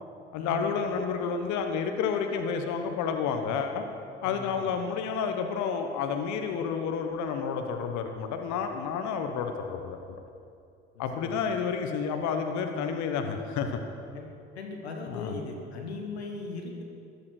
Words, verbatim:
அந்த அலுவலக நண்பர்கள் வந்து அங்க இருக்கிற வரைக்கும் பேசுவாங்க, பழகுவாங்க. அதுக்கு அவங்க முடிஞ்சோன்னா அதுக்கப்புறம் அத மீறி ஒரு ஒருவர் கூட நம்மளோட தொடர்புல இருக்க மாட்டார். நான் நானும் அவர்களோட தொடர்புல இருக்க மாட்டேன். அப்படிதான் இதுவரைக்கும் செஞ்சேன். அப்ப அதுக்கு பேர் தனிமை தானே. கண்டிப்பா. அதாவது ஆ. இது தனிமை இருக்கு.